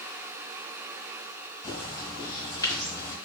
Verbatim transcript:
(no speech)